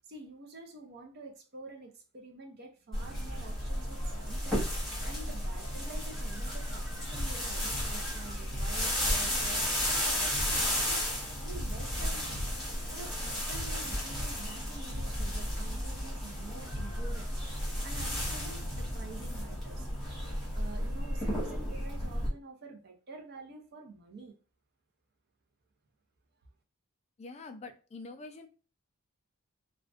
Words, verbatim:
See, users who want to explore and experiment get far more options with Samsung, and the battery life is another factor in their management and wireless charger, and less than so Apple can implement multimedia capabilities with more endurance, and honestly, the pricing matters. Uh, you know, Samsung brands often offer better value for money. Yeah, but innovation